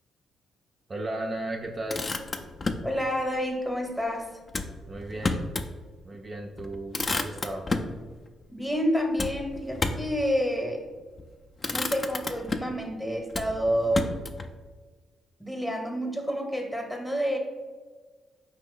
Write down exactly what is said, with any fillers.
Hola Ana, ¿qué tal? Hola David, ¿cómo estás? Muy bien, muy bien. ¿Tú cómo has estado? Bien, también. Fíjate que, no sé, como que últimamente he estado dileando mucho, como que tratando de